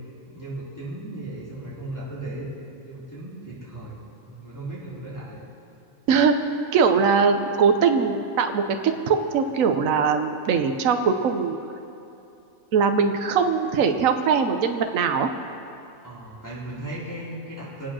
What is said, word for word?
nhân vật chính như vậy xong rồi không làm nó để nhân vật chính thiệt thòi, mình không biết được trở lại. Kiểu là cố tình tạo một cái kết thúc theo kiểu là để cho cuối cùng là mình không thể theo phe một nhân vật nào á. Ờ, tại vì mình thấy cái cái đặt tên